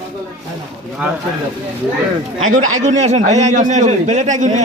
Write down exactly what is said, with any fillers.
আগুন আগুন নিয়ে আসেন ভাই, আগুন নিয়ে আসেন, প্লেট আগুন নিয়ে